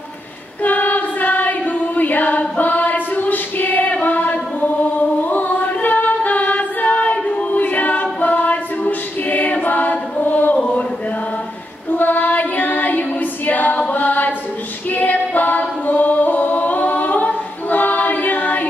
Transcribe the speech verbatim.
Как зайду я к батюшке во двор, да как зайду я к батюшке во двор, да кланяюсь я батюшке поклон.